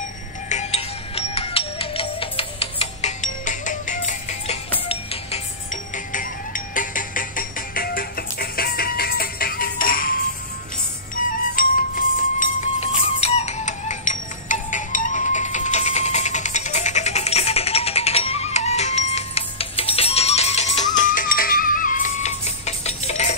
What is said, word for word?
(no speech)